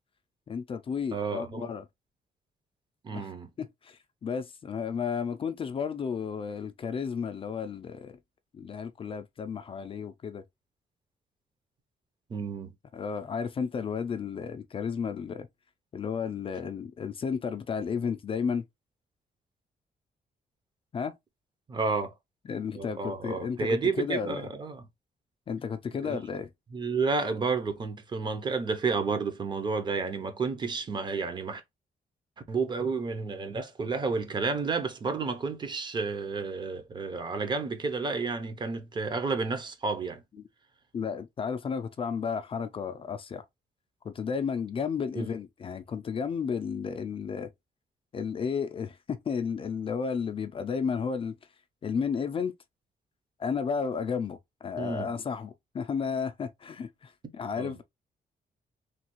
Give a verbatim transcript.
انت طويل اه هم. ورا. امم. بس ما, ما ما كنتش برضو الكاريزما اللي هو ال- العيال كلها بتلم حواليه وكده. امم. آه، عارف انت الواد ال- الكاريزما ال- اللي هو ال- ال- السنتر بتاع الايفنت دايما. ها، اه انت اه كنت اه انت هي كنت دي كده بتبقى ولا اه. انت كنت كده ولا ايه؟ لا برضو كنت في المنطقة الدافئة برضو في الموضوع ده، يعني ما كنتش ما يعني محبوب قوي من الناس كلها والكلام ده، بس برضو ما كنتش آه، آه، على جنب كده، لا يعني كانت اغلب الناس اصحابي يعني. لا، انت عارف انا كنت بعمل بقى حركة اصيع. كنت دايما جنب مم. الايفنت، يعني كنت جنب ال ال الايه ال- اللي هو اللي بيبقى دايما هو ال- المين ايفنت. انا بقى ببقى جنبه، آه، انا مم. صاحبه. انا اه عارف.